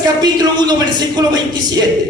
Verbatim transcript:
capítulo uno, versículo veintisiete.